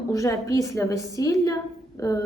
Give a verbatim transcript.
Уже після весілля